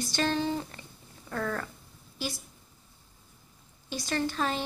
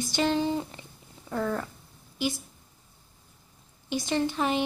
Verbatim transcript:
Eastern or East Eastern time.